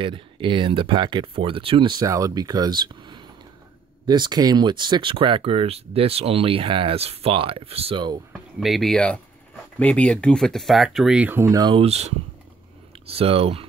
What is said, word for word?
in the packet for the tuna salad, because this came with six crackers. This only has five. So maybe a, maybe a goof at the factory, who knows? So